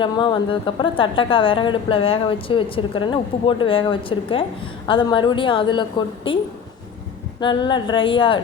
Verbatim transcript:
அம்மா வந்ததுக்கப்புறம் தட்டைக்காய் விறகடுப்பில் வேக வச்சு வச்சுருக்கிறேன்னு உப்பு போட்டு வேக வச்சுருக்கேன். அதை மறுபடியும் அதில் கொட்டி நல்லா ட்ரையாக